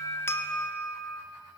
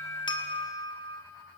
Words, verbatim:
(no speech)